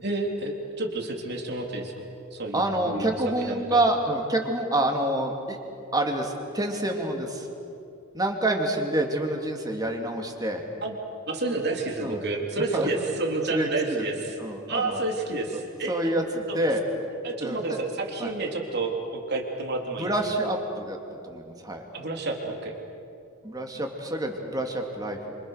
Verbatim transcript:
ええ、ちょっと説明してもらっていいですか？そういうあの、脚作品だったら。本が、うん、脚本ああの、いあれです、転生ものです。何回も死んで自分の人生やり直してあ、あ、そういうの大好きです、うん。僕。それ好きです。そのジャンル大好きです。うん、ああ、それ好きです。え、そういうやつと、で、え、ちょっと待ってください。作はい。品名ちょっともう一回言ってもらってもいいブラッですか？シュアップだったと思います。はい。あ、ブラッシュアップ、オッケー。ブラッシュアップ、それがブラッシュアップライフ。